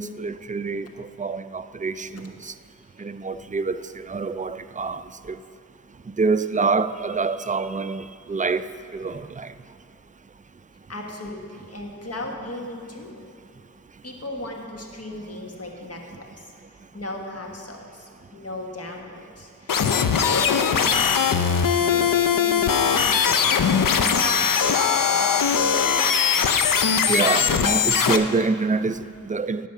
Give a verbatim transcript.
literally performing operations remotely with you know robotic arms. If there's luck that someone life is on the line. Absolutely. And cloud gaming too. People want to stream games like Netflix. No consoles, no downloads. Yeah, you know, it's like the internet is the